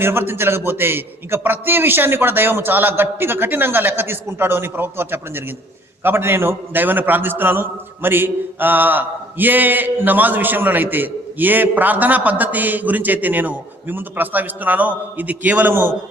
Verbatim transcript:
నిర్వర్తించలేకపోతే ఇంకా ప్రతి విషయాన్ని కూడా దైవం చాలా గట్టిగా కఠినంగా లెక్క తీసుకుంటాడు అని ప్రభుత్వం చెప్పడం జరిగింది. కాబట్టి నేను దైవాన్ని ప్రార్థిస్తున్నాను. మరి ఏ నమాజ్ విషయంలోనైతే ఏ ప్రార్థనా పద్ధతి గురించి అయితే నేను మీ ముందు ప్రస్తావిస్తున్నానో ఇది కేవలము